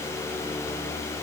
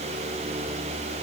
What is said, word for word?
(no speech)